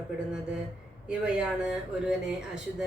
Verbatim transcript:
പ്പെടുന്നത്. ഇവയാണ് ഒരുവനെ അശുദ്ധ